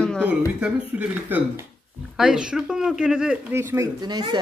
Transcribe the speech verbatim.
Doğru. Vitamin suyla birlikte alınır. Hayır, şurup ama gene de değişime evet. gitti. Neyse.